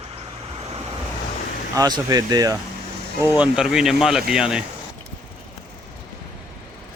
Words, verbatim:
ਆ ਸਫੇਦੇ ਆ, ਉਹ ਅੰਦਰ ਵੀ ਨਿੰਮਾਂ ਲੱਗੀਆਂ ਨੇ।